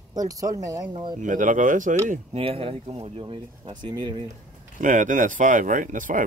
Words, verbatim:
El sol me daña. Mete la cabeza ahí. Ni que hacer así como yo, mire. Así, mire, mire. Yeah, I think that's five, right? That's five.